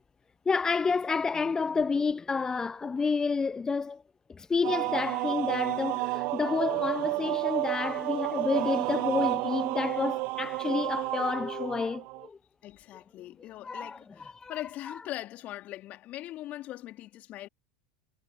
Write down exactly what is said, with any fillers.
Yeah, I guess at the end of the week, uh, we will just experience that thing, that the the whole conversation that we ha- we did the whole week, that was actually a pure joy. Exactly. You know, like for example, I just wanted like ma- many moments was my teacher smiling.